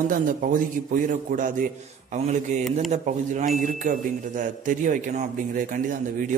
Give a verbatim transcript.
வந்து அந்த பகுதிக்கு போயிடக்கூடாது, அவங்களுக்கு எந்தெந்த பகுதியிலாம் இருக்குது அப்படிங்கிறத தெரிய வைக்கணும் அப்படிங்கிறதுக்காண்டி தான் அந்த வீடியோ.